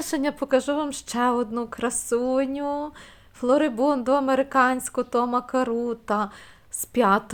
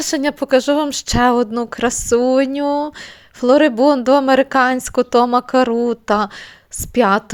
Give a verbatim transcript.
Сьогодні покажу вам ще одну красуню флорибунду американську Тома Карута з п'ятої